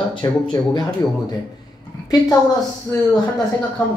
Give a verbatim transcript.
제곱 제곱의 합이 오면 돼. 피타고라스 하나 생각하면